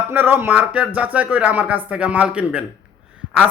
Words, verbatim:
আপনারাও মার্কেট যাচাই করে আমার কাছ থেকে মাল কিনবেন।